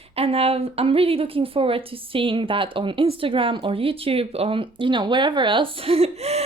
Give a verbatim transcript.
And uh, I'm really looking forward to seeing that on Instagram or YouTube or, you know, wherever else.